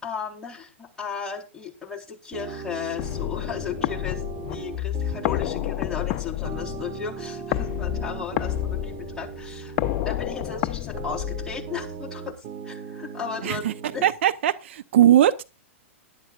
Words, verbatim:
Ähm, äh, was die Kirche so, also Kirche ist, die Christ katholische Kirche ist auch nicht so besonders dafür, dass man Tarot und Astrologie betreibt. Da bin ich jetzt in der Zwischenzeit ausgetreten, aber trotzdem. Aber dort Gut.